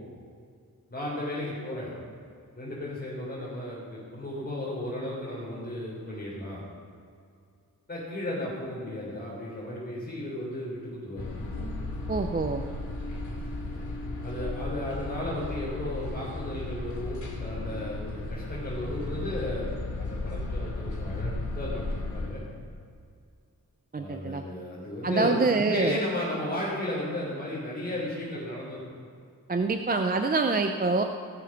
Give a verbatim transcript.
நான் அந்த வேலைக்கு போகிறேன், ரெண்டு பேரும் சேர்ந்தோட நம்ம முந்நூறுரூவா வரும், ஓரளவுக்கு நம்ம வந்து இது பண்ணிடலாம், நான் கீழே நான் போக முடியாதா அப்படின்ற மாதிரி பேசி இவர் வந்து விட்டு கொடுத்துருவார். ஓஹோ, அது அது அதனால வந்து எவ்வளோ தாக்குதல்கள் வரும், அந்த கஷ்டங்கள் வரும்ன்றது அந்த படத்தில் வந்து அழகாக காமிச்சிருப்பாங்க. அதாவது நம்ம நம்ம வாழ்க்கையில் வந்து அந்த மாதிரி நிறைய விஷயங்கள் நடந்தது. கண்டிப்பாங்க. அதுதாங்க இப்போ